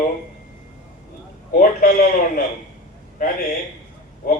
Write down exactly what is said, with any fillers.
కోట్లలో ఉన్నాం కానీ